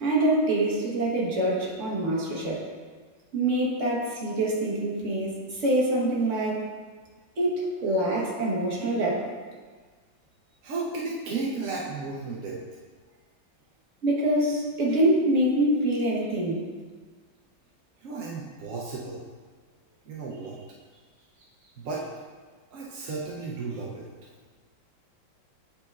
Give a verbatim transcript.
And the taste is like a judge on MasterChef. Make that serious thinking face, say something like, it lacks emotional depth. How can a cake lack emotional depth? Because it didn't make me feel anything. You are impossible. You know what? But I certainly do love it.